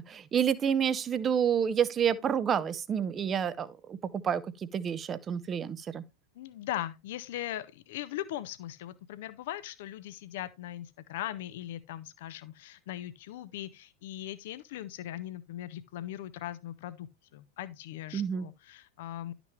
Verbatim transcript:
Или ты имеешь в виду, если я поругалась с ним, и я, а, покупаю какие-то вещи от инфлюэнсера? М, да, если и в любом смысле. Вот, например, бывает, что люди сидят на "Инстаграме" или там, скажем, на "Ютубе", и эти инфлюэнсеры, они, например, рекламируют разную продукцию: Мгм. одежду, ам